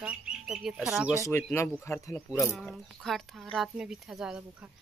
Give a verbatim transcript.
का तबीयत खराब है। सुबह सुबह इतना बुखार था ना, पूरा बुखार था, बुखार था, रात में भी था ज़्यादा बुखार।